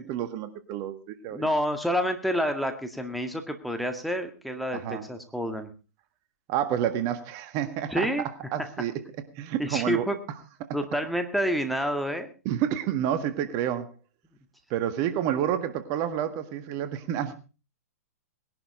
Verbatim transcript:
títulos en los que te los dije ahorita. No, solamente la, la que se me hizo que podría ser, que es la de Ajá. Texas Hold'em. Ah, pues la atinaste. ¿Sí? Sí. Y Como sí, el... fue totalmente adivinado, ¿eh? No, sí te creo. Pero sí, como el burro que tocó la flauta, sí, sí la atinaste.